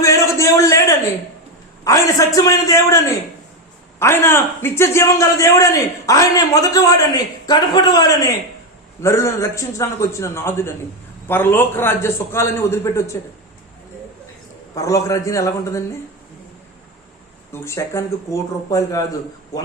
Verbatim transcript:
వేరొక దేవుడు లేడని, ఆయన సత్యమైన దేవుడని, ఆయన నిత్య జీవం గల దేవుడని, ఆయనే మొదటి వాడని, కడపటి వాడని, నరులను రక్షించడానికి వచ్చిన నాథుడని, పరలోక రాజ్య సుఖాలని వదిలిపెట్టి వచ్చాడు. పరలోక రాజ్యం ఎలా ఉంటుందండి? నువ్వు శకానికి కోటి రూపాయలు కాదు,